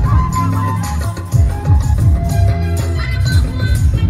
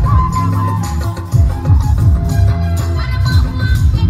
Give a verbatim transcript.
(no speech)